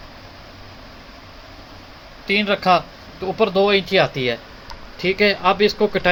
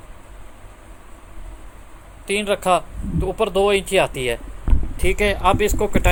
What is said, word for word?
तीन रखा, ऊपर दो इंची आती है, ठीक है। अब इसको कटाई